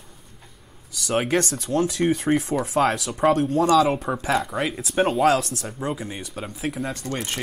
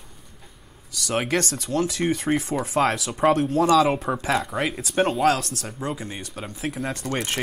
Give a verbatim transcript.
So I guess it's one, two, three, four, five. So probably one auto per pack, right? It's been a while since I've broken these, but I'm thinking that's the way it's shaped.